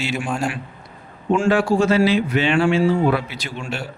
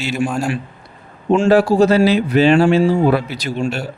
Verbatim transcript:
തീരുമാനം ഉണ്ടാക്കുക തന്നെ വേണമെന്ന് ഉറപ്പിച്ചുകൊണ്ട്